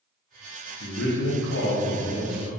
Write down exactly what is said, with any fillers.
Listening causes mental